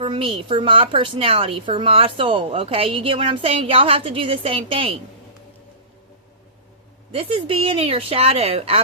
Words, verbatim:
For me, for my personality, for my soul, okay? You get what I'm saying? Y'all have to do the same thing. This is being in your shadow.